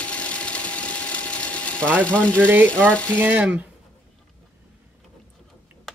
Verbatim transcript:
five hundred eight R P M.